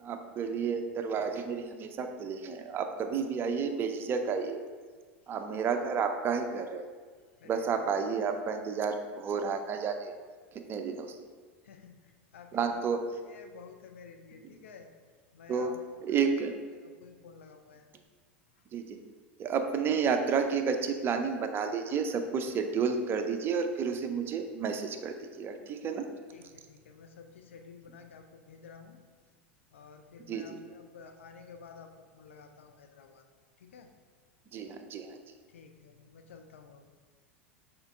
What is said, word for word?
आपके लिए दरवाजे मेरी हमेशा खुले हैं। आप कभी भी आइए, बेझिझक आइए। आप मेरा घर आपका ही घर है। बस आप आइए, आपका इंतजार हो रहा न जाने कितने दिनों से। आपकी हाँ तो बात सही है, बहुत है मेरे लिए, ठीक है। मैं तो आपको एक आपको ही फ़ोन लगाऊँगा यहाँ। जी जी, अपने यात्रा की एक अच्छी प्लानिंग बना लीजिए, सब कुछ शेड्यूल कर दीजिए और फिर उसे मुझे मैसेज कर दीजिएगा, ठीक है ना? ठीक है, ठीक है। मैं सब चीज़ शेड्यूल बना के आपको भेज रहा हूँ और फिर जी मैं जी। अपने अब आने के बाद आपको फ़ोन लगाता हूँ हैदराबाद, ठीक है? जी हाँ, जी हाँ, जी। ठीक है, मैं चलता हूँ अब।